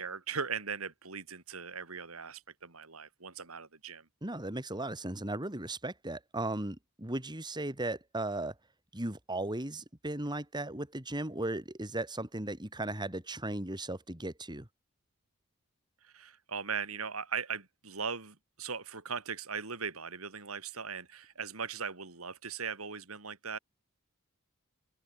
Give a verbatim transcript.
character, and then it bleeds into every other aspect of my life once I'm out of the gym. No, that makes a lot of sense, and I really respect that. Um, would you say that uh, you've always been like that with the gym, or is that something that you kind of had to train yourself to get to? Oh man, you know, I I I love so for context, I live a bodybuilding lifestyle, and as much as I would love to say I've always been like that,